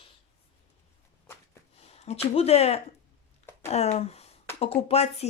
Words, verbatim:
Чи буде е, окупація